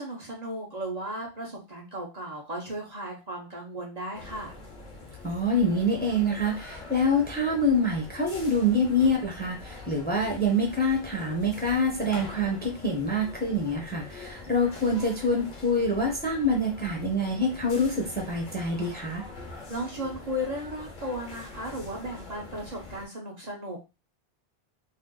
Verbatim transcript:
สนุกๆหรือว่าประสบการณ์เก่าๆก็ช่วยคลายความกังวลได้ค่ะ อ๋ออย่างนี้นี่เองนะคะแล้วถ้ามือใหม่เขายังดูเงียบๆล่ะคะหรือว่ายังไม่กล้าถามไม่กล้าแสดงความคิดเห็นมากขึ้นอย่างเงี้ยค่ะเราควรจะชวนคุยหรือว่าสร้างบรรยากาศยังไงให้เขารู้สึกสบายใจดีคะลองชวนคุยเรื่องรอบตัวนะคะหรือว่าแบ่งปันประสบการณ์สนุก